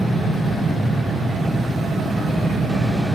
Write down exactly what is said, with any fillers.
(no speech)